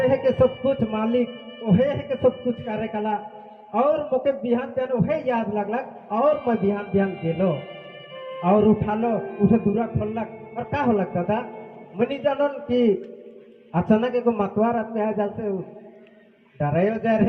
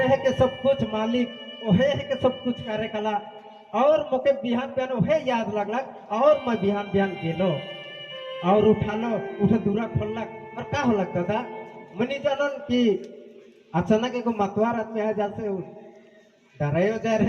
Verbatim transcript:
है कि सब कुछ मालिक ओहे है कि सब कुछ करे कला और मोके बिहान बिहान ओहे याद लगलक और मैं बिहान बिहान गेलो और उठालो उठे दूरा खोललक और का होलक दादा मनी जानन कि अचानक एगो मतवार आदमी आ जासे डरायो जा